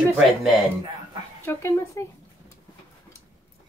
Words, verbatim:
You bread men. Joking, Missy?